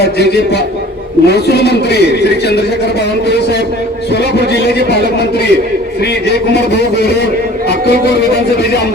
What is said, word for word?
जे जे महसूल मंत्री श्री चंद्रशेखर बावनकुळे साहेब, सोलापूर जिल्ह्याचे पालकमंत्री श्री जयकुमार भाऊ गोरे, अक्कलकोट विधानसभेचे